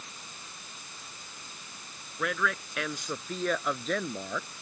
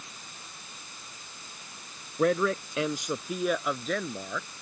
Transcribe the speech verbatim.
Frederick and Sophia of Denmark